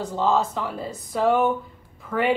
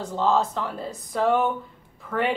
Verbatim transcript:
was lost on this. So pretty.